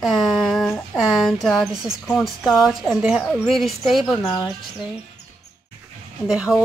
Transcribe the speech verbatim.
uh, and uh, this is cornstarch, and they're really stable now actually, and they hold